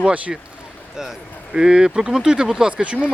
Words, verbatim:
Ваші. Так. Е, прокоментуйте, будь ласка, чому